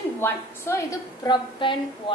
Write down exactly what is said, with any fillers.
one. So, this is propan one.